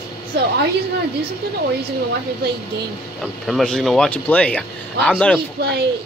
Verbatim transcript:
So, are you gonna do something, or are you just gonna watch me play a game? I'm pretty much just gonna watch it play. Watch I'm not me a play.